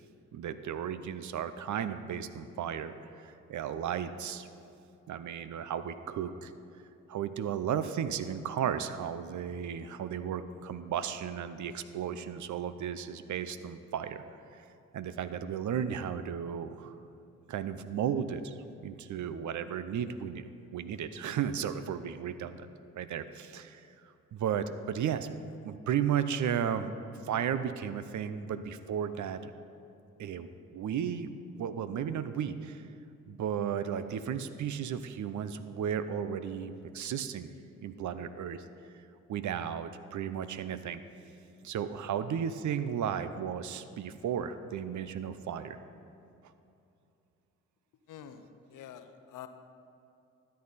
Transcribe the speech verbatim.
that the origins are kind of based on fire, uh, lights. I mean, how we cook, how we do a lot of things, even cars, how they how they work, combustion and the explosions. All of this is based on fire, and the fact that we learn how to kind of mold it into whatever need we need. We need it. Sorry for being redundant right there. But but yes, pretty much uh, fire became a thing. But before that, uh, we well, well maybe not we, but like different species of humans were already existing in planet Earth without pretty much anything. So how do you think life was before the invention of fire? Mm, yeah. Uh,